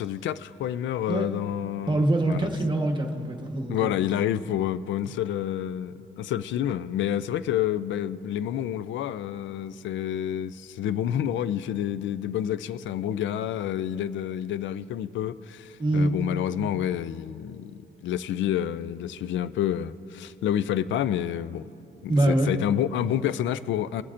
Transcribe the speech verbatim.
du quatre, je crois, il meurt euh, ouais. dans... Enfin, on le voit dans le quatre, il meurt dans le quatre, en fait. Donc, voilà, il arrive pour, pour une seule, euh, un seul film. Mais euh, c'est vrai que bah, les moments où on le voit, euh, c'est, c'est des bons moments. Il fait des, des, des bonnes actions, c'est un bon gars. Euh, il, aide, il aide Harry comme il peut. Mm. Euh, bon, malheureusement, ouais, il, il, a suivi, euh, il a suivi un peu euh, là où il fallait pas. Mais bon, bah, ça, ouais. ça a été un bon, un bon personnage pour... Un,